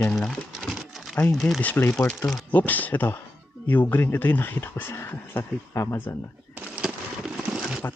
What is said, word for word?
Yan lang. Ay hindi, display port to. Oops, ito. U-green, ito yung nakita ko sa, sa Amazon. Apat